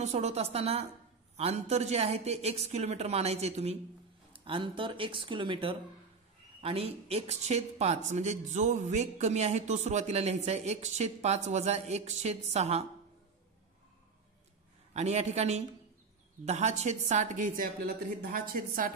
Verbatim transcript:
सोडवत असताना अंतर जे आहे ते एक्स किलोमीटर मानायचे तुम्ही, अंतर एक्स किलोमीटर आणि एक्स छेद पाच म्हणजे जो वेग कमी आहे तो सुरुवातीला लिहायचा आहे, एक्स छेद पाच वजा एक्स छेद सहा आणि या ठिकाणी दहा छेद साठ घ्यायचंय आपल्याला, तर हे दहा छेद साठ